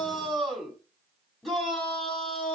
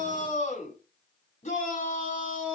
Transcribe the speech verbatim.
Gol! Gol!